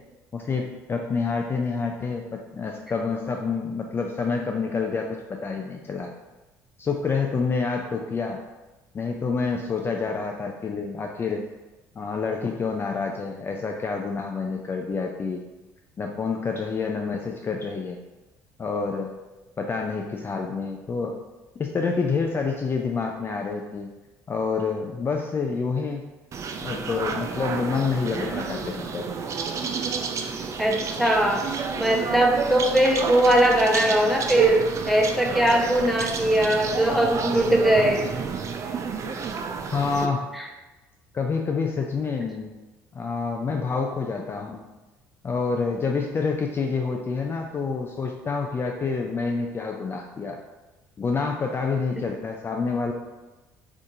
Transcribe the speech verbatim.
उसे ट्रक निहारते निहारते पत- कब सब मतलब समय कब निकल गया कुछ पता ही नहीं चला। शुक्र है तुमने याद तो किया, नहीं तो मैं सोचा जा रहा था कि आखिर आ, लड़की क्यों नाराज है, ऐसा क्या गुनाह मैंने कर दिया कि न फोन कर रही है न मैसेज कर रही है और पता नहीं किस हाल में। तो इस तरह की ढेर सारी चीज़ें दिमाग में आ रही थी और बस यूं ही तो मतलब मन नहीं लग रहा था किसी तरह। अच्छा, मतलब तो फिर वो वाला गाना गाओ ना फिर, ऐसा क्या गुनाह किया जो हम लुट गए। हाँ, कभी कभी सच में आ, मैं भावुक हो जाता हूँ और जब इस तरह की चीजें होती है ना तो सोचता हूँ कि आखिर मैंने क्या गुनाह किया। गुनाह पता भी नहीं चलता है सामने वाले